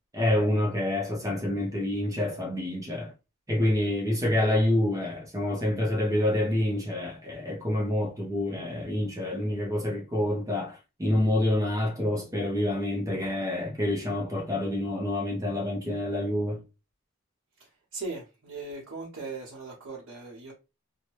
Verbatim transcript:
è uno che sostanzialmente vince e fa vincere. E quindi, visto che alla Juve siamo sempre stati abituati a vincere, e, e come motto pure, vincere è l'unica cosa che conta in un modo o in un altro, spero vivamente che, che riusciamo a portarlo di nuovo nuovamente alla panchina della Juve. Sì, eh, Conte sono d'accordo. eh, Io